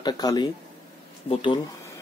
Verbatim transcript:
একটা খালি বোতল।